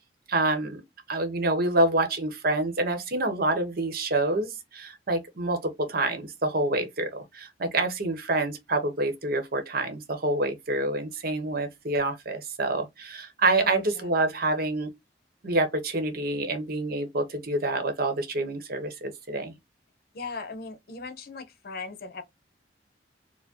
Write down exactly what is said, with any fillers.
Um, uh, you know, we love watching Friends, and I've seen a lot of these shows, like, multiple times the whole way through. Like, I've seen Friends probably three or four times the whole way through, and same with The Office, so I I just Yeah. love having the opportunity and being able to do that with all the streaming services today. Yeah, I mean, you mentioned, like, Friends and